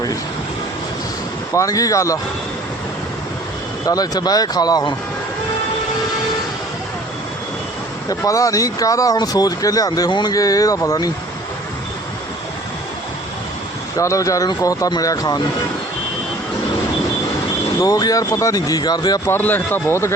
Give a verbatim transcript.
ਬਣ ਗਈ ਗੱਲ। ਚੱਲ ਇੱਥੇ ਬਹਿ ਖਾ ਲਾ ਹੁਣ। ਤੇ ਪਤਾ ਨਹੀਂ ਕਾਹਦਾ ਹੁਣ ਸੋਚ ਕੇ ਲਿਆਂਦੇ ਹੋਣਗੇ, ਇਹਦਾ ਪਤਾ ਨਹੀਂ। ਚੱਲ ਵਿਚਾਰੇ ਨੂੰ ਕੁਛ ਤਾਂ ਮਿਲਿਆ ਖਾਣ ਨੂੰ। ਲੋਕ ਯਾਰ ਪਤਾ ਨਹੀਂ ਕੀ ਕਰਦੇ ਆ, ਪੜ੍ਹ ਲਿਖ ਤਾਂ ਬਹੁਤ